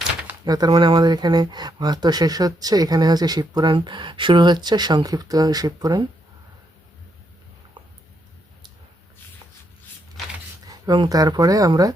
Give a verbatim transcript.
তার মানে আমাদের এখানে মাহাত্ম্য শেষ হচ্ছে, এখানে হচ্ছে শিবপুরাণ শুরু হচ্ছে, সংক্ষিপ্ত শিবপুরাণ। এবং তারপরে আমরা